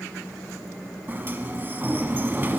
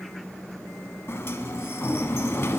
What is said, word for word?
(no speech)